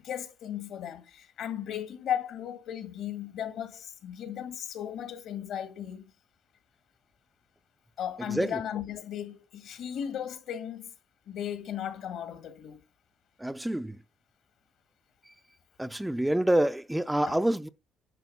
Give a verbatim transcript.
biggest thing for them, and breaking that loop will give them a s give them so much of anxiety, uh, until Exactly. and unless they heal those things, they cannot come out of that loop. Absolutely. Absolutely. And uh, he- I I was